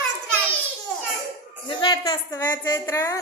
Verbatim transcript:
Ze werd das te weten,